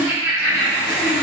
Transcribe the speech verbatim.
(no speech)